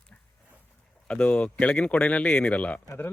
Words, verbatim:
ಅದು ಕೆಳಗಿನ ಕೊಡೆಯಲ್ಲಿ ಏನಿರಲ್ಲ.